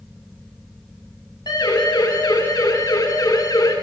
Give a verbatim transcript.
(no speech)